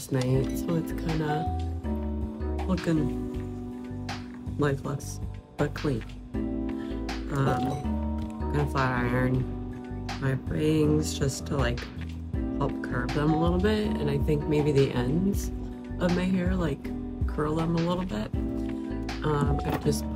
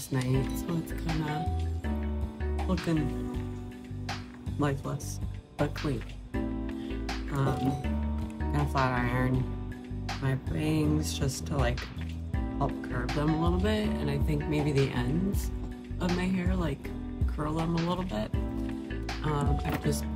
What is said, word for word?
night, so it's kind of looking lifeless but clean. Um, I'm gonna flat iron my bangs just to like help curve them a little bit, and I think maybe the ends of my hair like curl them a little bit. Um, I just